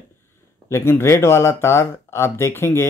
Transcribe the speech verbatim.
लेकिन रेड वाला तार आप देखेंगे